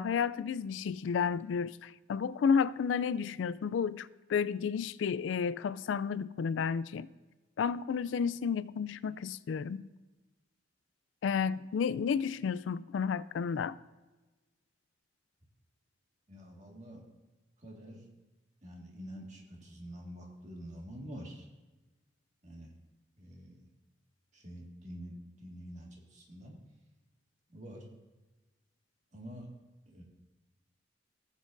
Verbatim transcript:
Hayatı biz bir şekillendiriyoruz. Ya, bu konu hakkında ne düşünüyorsun? Bu çok böyle geniş bir, eee, kapsamlı bir konu bence. Ben bu konu üzerine seninle konuşmak istiyorum. Eee, ne ne düşünüyorsun bu konu hakkında? Ya valla kader yani inanç açısından baktığın zaman var. Yani e, şeyin dini dini inanç açısından var. Ama e,